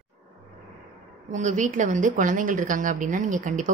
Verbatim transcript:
உங்கள் வீட்டில் வந்து குழந்தைங்கள் இருக்காங்க அப்படின்னா நீங்கள் கண்டிப்பாக